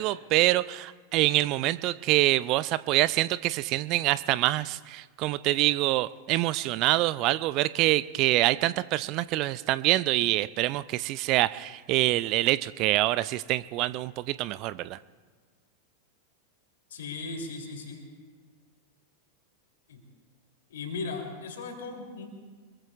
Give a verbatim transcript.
pero en el momento que vos apoyas, siento que se sienten hasta más, como te digo, emocionados o algo, ver que, que hay tantas personas que los están viendo y esperemos que sí sea el, el hecho, que ahora sí estén jugando un poquito mejor, ¿verdad? Sí, sí, sí, sí. Y, y mira, eso es todo.